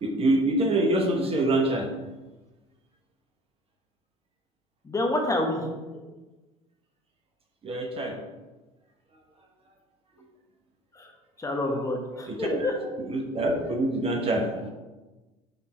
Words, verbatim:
You, you, you tell me you're supposed to see your grandchild. Then what are we? You're a child. Child of God. A child. That produces grandchild.